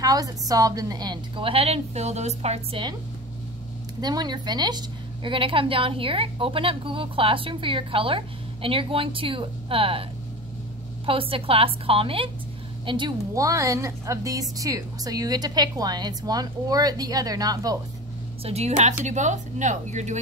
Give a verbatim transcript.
How is it solved in the end? Go ahead and fill those parts in. Then when you're finished, you're going to come down here, open up Google Classroom for your color, and you're going to uh, post a class comment and do one of these two. So you get to pick one. It's one or the other, not both. So do you have to do both? No, you're doing